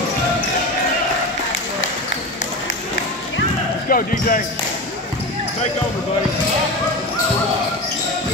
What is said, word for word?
Let's go, D J. Take over, buddy.